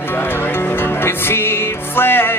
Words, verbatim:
If he fled